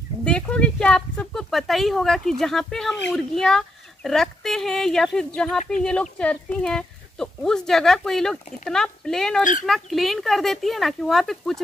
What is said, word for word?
देखोगे कि आप सबको पता ही होगा कि जहाँ पे हम मुर्गियाँ रखते हैं या फिर जहाँ पे ये लोग चरती हैं तो उस जगह को ये लोग इतना प्लेन और इतना क्लीन कर देती है ना कि वहाँ पे कुछ